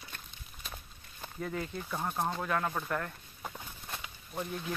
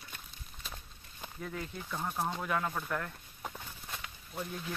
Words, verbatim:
ये देखिए कहाँ कहाँ को जाना पड़ता है और ये गिर